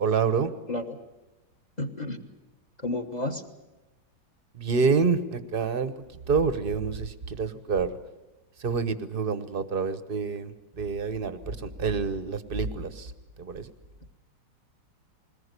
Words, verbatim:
Hola, bro. Hola, bro. ¿Cómo vas? Bien, acá un poquito aburrido. No sé si quieras jugar ese jueguito que jugamos la otra vez de, de adivinar el person el- las películas, ¿te parece?